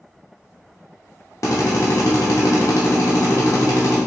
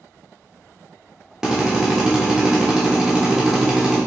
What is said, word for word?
(no speech)